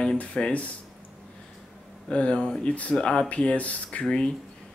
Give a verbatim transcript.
interface. Uh, it's R P S query